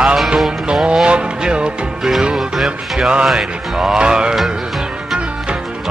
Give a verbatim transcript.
I'll go north and help them build them shiny cars.